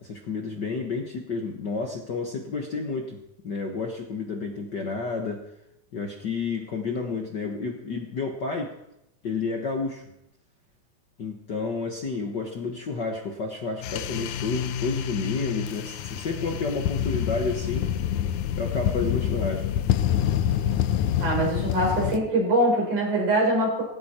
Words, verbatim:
essas comidas bem, bem típicas nossas, então eu sempre gostei muito, né? Eu gosto de comida bem temperada, eu acho que combina muito, né? E, e meu pai, ele é gaúcho, então, assim, eu gosto muito de churrasco, eu faço churrasco praticamente todos, todos os domingos, né? Sempre quando tem uma oportunidade assim, eu acabo fazendo churrasco. Ah, mas o churrasco é sempre bom, porque na verdade é uma